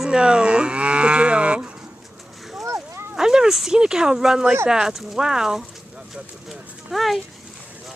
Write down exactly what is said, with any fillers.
No, the drill. I've never seen a cow run like that. Wow. Hi.